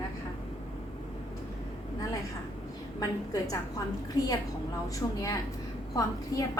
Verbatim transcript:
นะคะนั่นแหละค่ะมันเกิดจากความเครียดของเราช่วงนี้ความเครียด